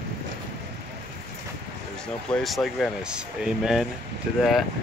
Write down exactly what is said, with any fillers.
There's no place like Venice. Amen to that.